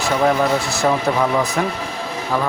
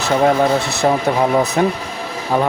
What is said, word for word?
সবাই আল্লাহর অশেষ রহমতে ভালো আছেন।